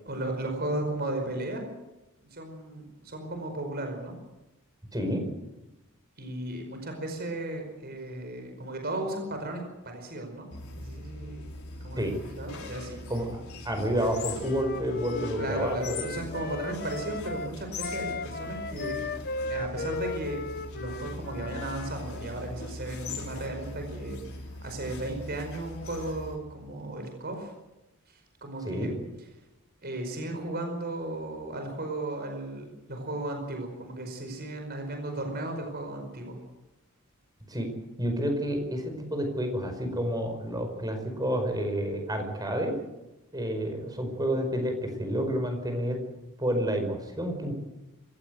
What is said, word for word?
O lo- los juegos como de pelea son, son como populares, ¿no? Sí, Y muchas veces eh, como que todos usan patrones parecidos, ¿no? No sé si como sí. identificado, ya sí. Como arriba, abajo, su golpe, golpe, golpe, Claro, abajo. claro, usan como patrones parecidos, pero muchas veces hay personas que, eh, a pesar de que los juegos como que vayan avanzando, y ahora quizás se ve mucho más realista que hace veinte años un juego como el C O F, como Sí, que eh, siguen jugando al juego, al, los juegos antiguos, como que se siguen viendo torneos de juegos antiguos. sí. Yo creo que ese tipo de juegos, así como los clásicos eh, arcades, eh, son juegos de pelea que se logran mantener por la emoción que